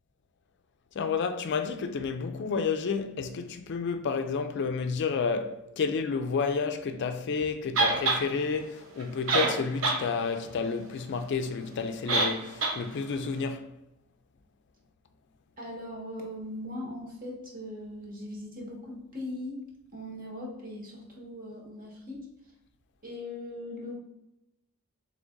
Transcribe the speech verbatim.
Tiens, voilà, tu m'as dit que tu aimais beaucoup voyager. Est-ce que tu peux, par exemple, me dire euh, quel est le voyage que tu as fait, que tu as préféré, ou peut-être celui qui t'a qui t'a le plus marqué, celui qui t'a laissé le, le plus de souvenirs? Alors, euh, moi, en fait, euh, j'ai visité beaucoup de pays en Europe et surtout euh, en Afrique. Et euh, le